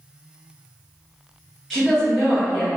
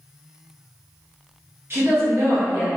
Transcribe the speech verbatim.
She doesn't know it yet.